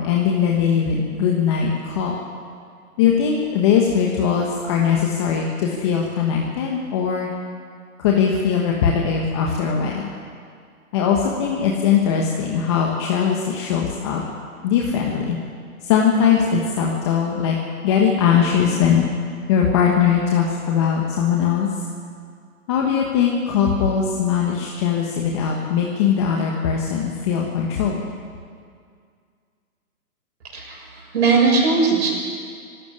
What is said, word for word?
ending the day with good night call. Do you think these rituals are necessary to feel connected, or could they feel repetitive after a while? I also think it's interesting how jealousy shows up differently. Sometimes it's subtle, like getting anxious when your partner talks about someone else. How do you think couples manage jealousy without making the other person feel controlled? Management